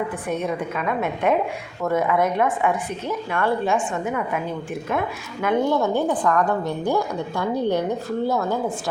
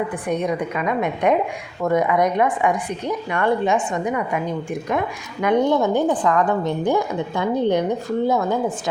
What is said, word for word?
இது செய்கிறதுக்கான மெத்தட். ஒரு அரை கிளாஸ் அரிசிக்கு நாலு கிளாஸ் வந்து நான் தண்ணி ஊற்றிருக்கேன். நல்லா வந்து இந்த சாதம் வெந்து அந்த தண்ணியிலேருந்து ஃபுல்லாக வந்து அந்த